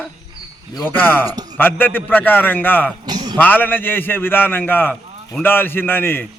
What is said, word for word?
ఒక పద్ధతి ప్రకారంగా పాలన చేసే విధానంగా ఉండాల్సిందని